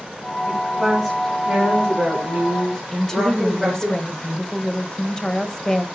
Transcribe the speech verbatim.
He clasped hands about me, into the room, swearing a beautiful little clean char spit.